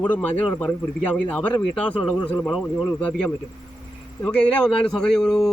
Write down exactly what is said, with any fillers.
ഇവിടെ മഞ്ഞൾ പറമ്പ് പിടിപ്പിക്കാമെങ്കിൽ അവരുടെ വീട്ടാവശ്യമുള്ള ഒരു മണം നിങ്ങൾ ഉത്പാദിപ്പിക്കാൻ പറ്റും. നമുക്ക് എതിരെ വന്നാലും സംഗതി ഒരു